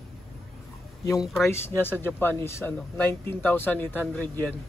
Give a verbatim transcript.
Yung price niya sa Japan is ano, nineteen thousand eight hundred yen.